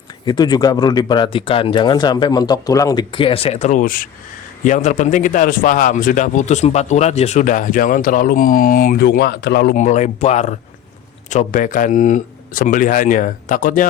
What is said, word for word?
Itu juga perlu diperhatikan, jangan sampai mentok tulang digesek terus. Yang terpenting kita harus paham, sudah putus empat urat ya sudah, jangan terlalu mendongak, terlalu melebar sobekan sembelihannya. Takutnya